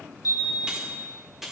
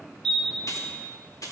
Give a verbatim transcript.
(no speech)